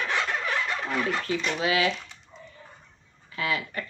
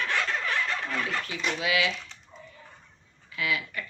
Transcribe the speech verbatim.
on the keep away and